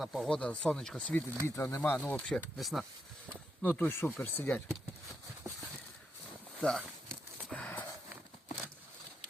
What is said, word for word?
Погода, сонечко світить, вітра нема, ну взагалі весна. Ну тут супер сидять. Так.